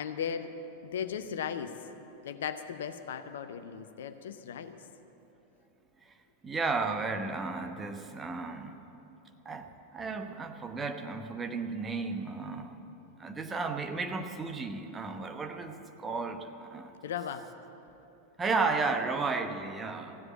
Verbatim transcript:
and they're they're just rice. Like that's the best part about idlis. They're just rice. Yeah, well, uh, this um, I, I I forget. I'm forgetting the name. Uh, uh, this are made, made from suji. Uh, what what was it called? Uh, Rava. Ah, yeah, yeah, Rava idli. Yeah,